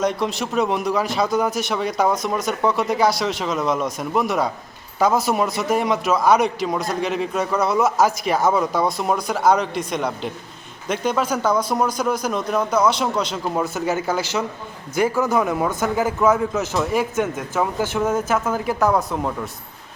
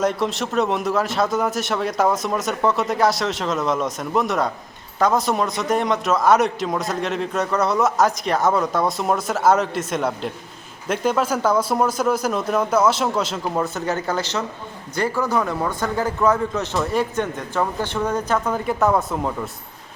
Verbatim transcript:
আসসালামাইকুম সুপ্রিয় বন্ধুগণ, স্বাগত জানাচ্ছি সবাইকে তাবাসসুম মোটরসের পক্ষ থেকে। আশা করি সকলে ভালো আছেন। বন্ধুরা, তাবাসসুম মোটরসে মাত্র আরও একটি মোটরসাইকেল গাড়ি বিক্রয় করা হলো। আজকে আবারও তাবাসসুম মোটরসের আরও একটি সেল আপডেট দেখতেই পাচ্ছেন। তাবাসসুম মোটরসে রয়েছে নতুন আমাদের অসংখ্য অসংখ্য মোটরসাইকেল গাড়ি কালেকশন। যে কোনো ধরনের মোটরসাইকেল গাড়ি ক্রয় বিক্রয় সহ এক্সচেঞ্জের চমৎকার সুবিধা দিচ্ছে আপনাদেরকে তাবাসসুম মোটরস।